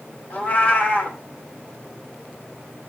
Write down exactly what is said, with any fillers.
(no speech)